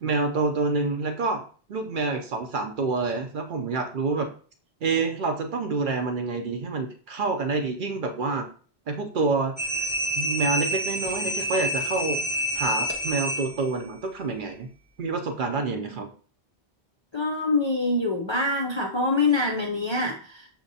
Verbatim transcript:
แมวโตตัวหนึ่งแล้วก็ลูกแมวอีกสองสามตัวเลยแล้วผมอยากรู้ว่าแบบเอะเราจะต้องดูแลมันยังไงดีให้มันเข้ากันได้ดียิ่งแบบว่าไอ้พวกตัวแมวเล็กๆน้อยๆเนี่ยที่เขาอยากจะเข้าหาแมวตัวโตเนี่ยมันต้องทำยังไงมีประสบการณ์ด้านนี้ไหมครับก็มีอยู่บ้างค่ะเพราะว่าไม่นานมาเนี้ย